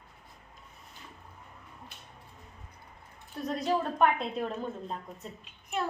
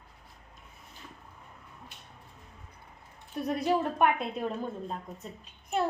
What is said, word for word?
तुझं जेवढं पाठ आहे तेवढं म्हणून दाखव. चल